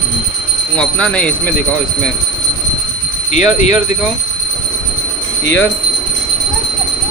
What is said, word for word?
तुम अपना नहीं, इसमें दिखाओ, इसमें ईयर ईयर दिखाओ, ईयर